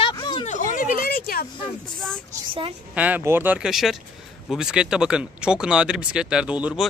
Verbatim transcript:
Yapma onu, onu bilerek yaptım. Sen? He, bu arada arkadaşlar bu bisiklet de bakın çok nadir bisikletlerde olur bu.